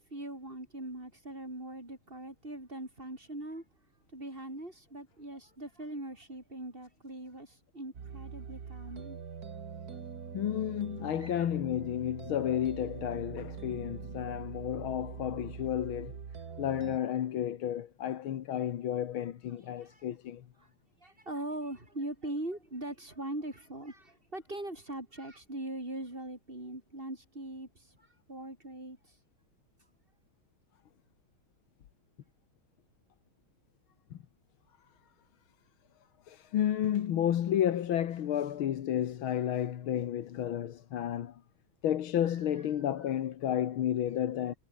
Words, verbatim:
few wonky mugs that are more decorative than functional, to be honest, but yes, the feeling of shaping the clay was incredibly calming. Hmm, I can imagine it's a very tactile experience. I'm more of a visual le- learner and creator. I think I enjoy painting and sketching. Oh, you paint? That's wonderful. What kind of subjects do you usually paint? Landscapes, portraits? Hmm, mostly abstract work these days. I like playing with colors and textures, letting the paint guide me rather than